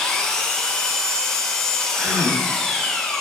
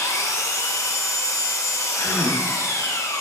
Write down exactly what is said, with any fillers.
(no speech)